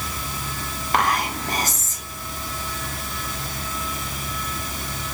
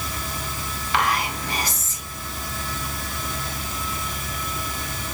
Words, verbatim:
I miss you.